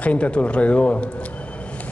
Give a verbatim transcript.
gente a tu alrededor.